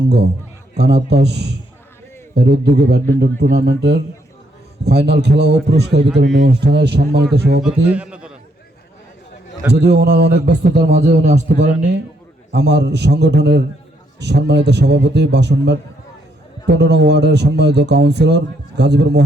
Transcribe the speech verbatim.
কানাতাস এর উদ্যোগে ব্যাডমিন্টন টুর্নামেন্টের ফাইনাল খেলা ও পুরস্কার বিতরণী অনুষ্ঠানের সম্মানিত সভাপতি, যদিও ওনার অনেক ব্যস্ততার মাঝে উনি আসতে পারেননি, আমার সংগঠনের সম্মানিত সভাপতি বাসন ম্যাট পনেরো নং ওয়ার্ডের সম্মানিত কাউন্সিলর গাজীপুর